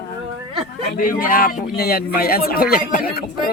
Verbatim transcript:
Hindi niya po niya yan, may. Ang sabi niya.